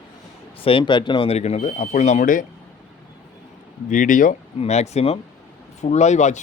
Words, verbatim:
Same pattern വന്നിരിക്കുന്നത്. അപ്പോൾ നമ്മുടെ വീഡിയോ മാക്സിമം ഫുള്ളായി വാച്ച്